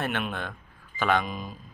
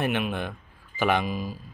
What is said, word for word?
ហើយនឹងថ្លើម